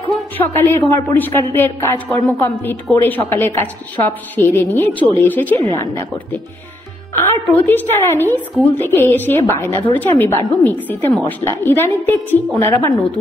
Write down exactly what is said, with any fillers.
সকালে ঘর পরিষ্কারের কাজকর্ম কমপ্লিট করে সকালের কাজ সব সেরে নিয়ে চলে এসেছেন রান্না করতে। আর প্রতিষ্ঠা রানী স্কুল থেকে এসে বায়না ধরেছে আমি বাটবো মিক্সিতে মশলা। ইদানিং দেখছি ওনার আবার নতুন